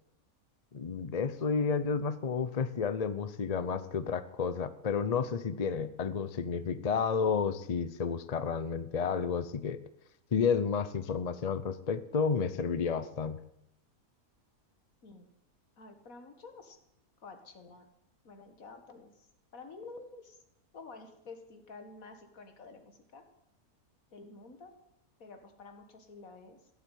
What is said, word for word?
De eso diría yo es más como un festival de música más que otra cosa, pero no sé si tiene algún significado o si se busca realmente algo, así que si tienes más información al respecto, me serviría bastante. Sí. A ver, para muchos, Coachella. Bueno, yo tal vez. Para mí no es como el festival más icónico de la música del mundo, pero pues para muchos sí lo es.